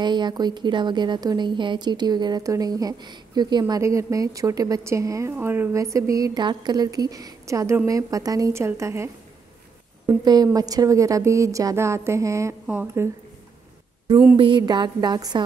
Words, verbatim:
है या कोई कीड़ा वगैरह तो नहीं है, चींटी वगैरह तो नहीं है, क्योंकि हमारे घर में छोटे बच्चे हैं और वैसे भी डार्क कलर की चादरों में पता नहीं चलता है। उन पे मच्छर वगैरह भी ज़्यादा आते हैं और रूम भी डार्क डार्क सा